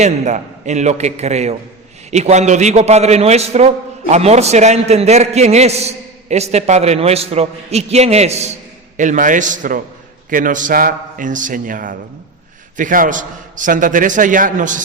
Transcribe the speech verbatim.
en lo que creo. Y cuando digo Padre Nuestro, amor será entender quién es este Padre Nuestro y quién es el Maestro que nos ha enseñado. Fijaos, Santa Teresa ya nos